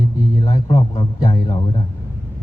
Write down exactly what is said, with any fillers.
ยินดียินร้ายครอบงำใจเราก็ได้